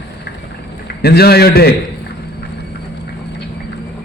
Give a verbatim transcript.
Enjoy your day.